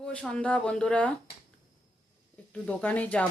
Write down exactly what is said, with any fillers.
শুভ সন্ধ্যা বন্ধুরা, একটু দোকানে যাব।